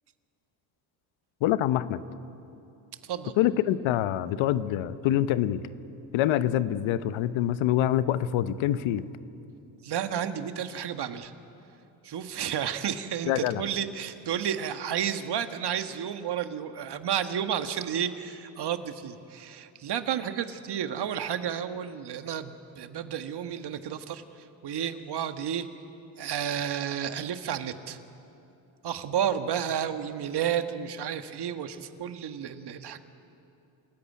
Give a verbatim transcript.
بقول لك يا عم احمد، اتفضل. بتقول لك كده انت بتقعد طول اليوم تعمل ايه؟ في الايام الاجازات بالذات والحاجات دي مثلا بيبقى عندك وقت فاضي بتعمل فيه ايه؟ لا، انا عندي مئة الف حاجه بعملها. شوف يعني يا انت جدع. تقول لي تقول لي عايز وقت، انا عايز يوم ورا اليوم مع اليوم علشان ايه اقضي فيه. لا، بعمل حاجات كتير. اول حاجه، اول انا ب- ببدا يومي اللي انا كده افطر وايه واقعد ايه آه، الف على النت، اخبار بقى وايميلات ومش عارف ايه، واشوف كل ال- ال- الحاجات